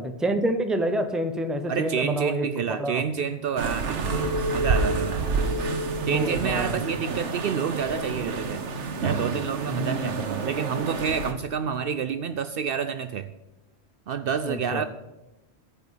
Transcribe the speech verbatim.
Chain chain भी खेला क्या? चेन चेन ऐसे अरे चेन चेन भी खेला। चेन चेन तो यार मजा आ रहा था। चेन चेन में यार बस ये दिक्कत थी कि लोग ज़्यादा चाहिए रहते थे यार, दो तीन लोग में मजा नहीं आता। लेकिन हम तो थे कम से कम, हमारी गली में दस से ग्यारह जने थे और दस ग्यारह